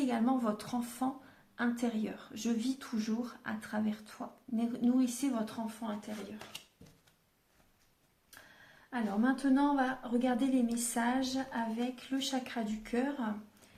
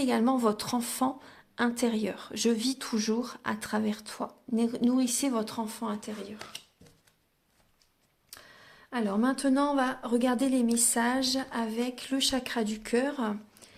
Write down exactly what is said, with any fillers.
également votre enfant intérieur. Je vis toujours à travers toi. Nourrissez votre enfant intérieur. Alors maintenant, on va regarder les messages avec le chakra du cœur.